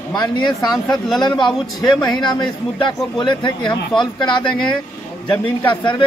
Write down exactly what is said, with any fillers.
माननीय सांसद ललन बाबू छह महीना में इस मुद्दा को बोले थे कि हम सॉल्व करा देंगे, जमीन का सर्वे